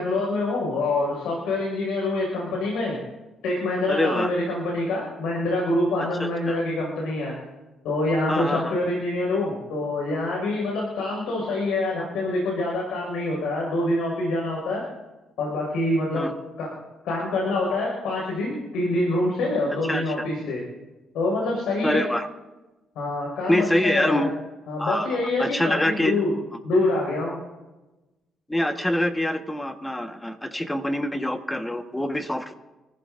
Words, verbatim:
बैंगलोर में हूँ और सॉफ्टवेयर इंजीनियर हूँ एक कंपनी में। टेक महिंद्रा अरे नाम है वाह। मेरी कंपनी का। महिंद्रा ग्रुप आनंद अच्छा अच्छा। महिंद्रा की कंपनी है। तो यहाँ हाँ पे हाँ हाँ। सॉफ्टवेयर इंजीनियर हूँ। तो यहाँ भी मतलब काम तो सही है यार। हफ्ते में देखो ज्यादा काम नहीं होता है यार, दो दिन ऑफिस जाना होता है और बाकी मतलब हाँ। का, काम करना होता है पाँच दिन, तीन दिन रूम से और दो अच्छा दिन अच्छा। ऑफिस से। तो मतलब सही अरे है। वाह। हाँ काम नहीं सही अच्छा है यार। है। हाँ बस हाँ, यही है कि अच्छा लगा काफी कि दूर दूर आ गया हूँ। नहीं, अच्छा लगा कि यार तुम अपना अ, अच्छी कंपनी में जॉब कर रहे हो, वो भी सॉफ्ट